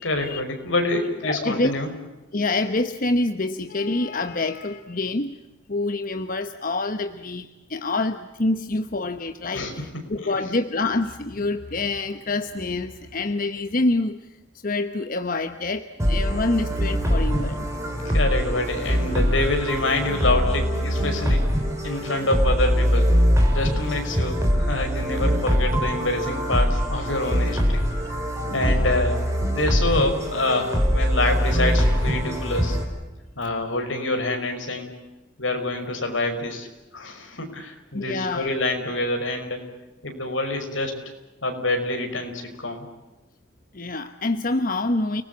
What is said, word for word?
Correct, buddy. But uh, please A best, continue. yeah, a best friend is basically a backup brain who remembers all the ble- all the things you forget, like your birthday plans, your uh, crush names, and the reason you swear to avoid that uh, one restaurant forever. Correct, buddy. And they will remind you loudly, especially in front of other people, just to make sure uh, you never forget the embarrassing parts of your own history. And uh, they show up uh, when life decides to be ridiculous, uh, holding your hand and saying, "We are going to survive this, this Yeah, storyline together." And if the world is just a badly written sitcom, yeah, and somehow knowing